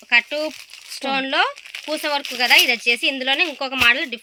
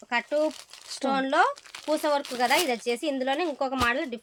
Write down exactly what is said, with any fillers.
కట్టు స్టోన్లో పూస వర్క్ కదా, ఇది వచ్చేసి ఇందులోనే ఇంకొక మోడల్